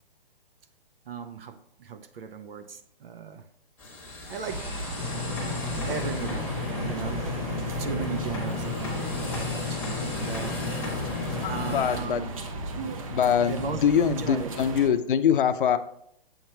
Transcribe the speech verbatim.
Um, how how to put it in words? Uh, I like every movie. You know, too many genres. But but but The most do you do, enjoy. don't you don't you have a